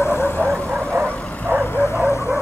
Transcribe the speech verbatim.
(no speech)